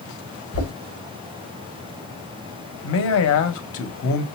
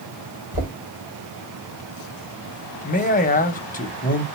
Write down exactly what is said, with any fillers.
May I ask to whom